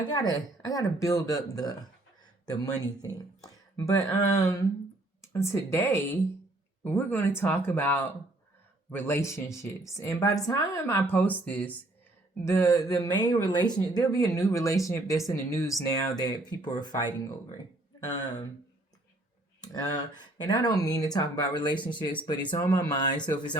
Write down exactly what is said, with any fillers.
I gotta I gotta build up the the money thing. But um today we're going to talk about relationships. And by the time I post this, the the main relationship, there'll be a new relationship that's in the news now that people are fighting over. Um uh and I don't mean to talk about relationships, but it's on my mind. So if it's